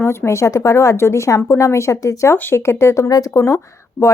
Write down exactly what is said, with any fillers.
চামচ মেশাতে পারো। আর যদি শ্যাম্পু না মেশাতে চাও সেক্ষেত্রে তোমরা কোনো